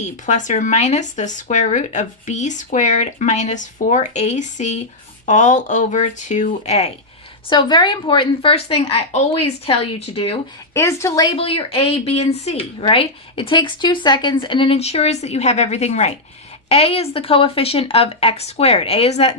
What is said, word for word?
plus or minus the square root of b squared minus four a c all over two a. So very important, first thing I always tell you to do is to label your A, B, and C, right? It takes two seconds and it ensures that you have everything right. A is the coefficient of x squared. A is that